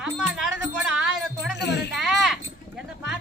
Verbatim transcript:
அம்மா நடந்து போன ஆயிரம் தொடர்ந்து வருங்க என்ன